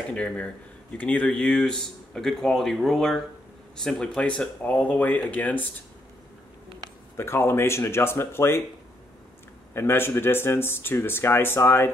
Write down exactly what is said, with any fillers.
secondary mirror. You can either use a good quality ruler, simply place it all the way against the collimation adjustment plate and measure the distance to the sky side